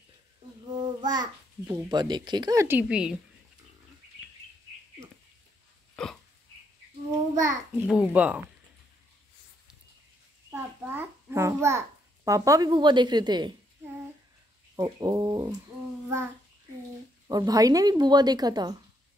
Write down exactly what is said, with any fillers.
बुआ बुआ देखेगा टीवी। बुआ बुआ पापा हाँ बुआ पापा भी बुआ देख रहे थे। हाँ। ओ ओ बुआ और भाई ने भी बुआ देखा था।